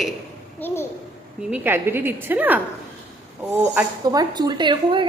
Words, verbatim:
মিমি Cadbury দিচ্ছে না ও। আর তোমার চুলটা এরকম হয়ে